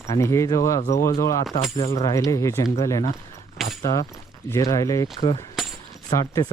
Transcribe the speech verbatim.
आणि हे जवळ जवळजवळ आता आपल्याला राहिले हे जंगल आहे ना, आता जे राहिले एक साठ ते